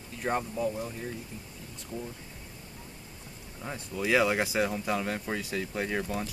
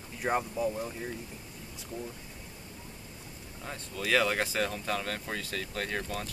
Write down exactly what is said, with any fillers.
if you drive the ball well here, you can you can score. Nice. Well, yeah, like I said, hometown event for you. You said you played here a bunch.